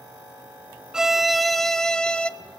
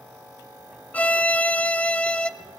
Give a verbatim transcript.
(no speech)